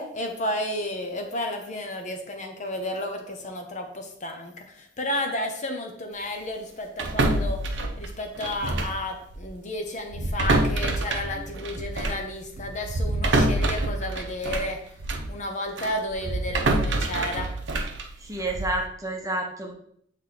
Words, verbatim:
e poi, e poi alla fine non riesco neanche a vederlo perché sono troppo stanca. Però adesso è molto meglio rispetto a quando, rispetto a, a dieci anni fa che c'era la tivù generalista. Adesso uno sceglie cosa vedere, una volta dovevi vedere come c'era. Sì, esatto, esatto.